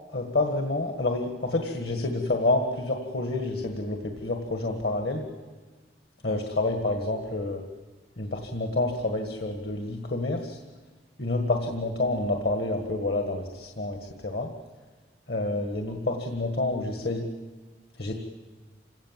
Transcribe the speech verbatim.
Euh, pas vraiment. Alors, il- en fait, je- j'essaie de faire vraiment plusieurs projets, j'essaie de développer plusieurs projets en parallèle. Euh, je travaille par exemple, euh, une partie de mon temps, je travaille sur de l'e-commerce. Une autre partie de mon temps, on en a parlé un peu, voilà, d'investissement, et cetera. Euh, il y a une autre partie de mon temps où j'essaye, j'ai